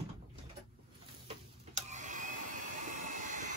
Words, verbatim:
(no speech)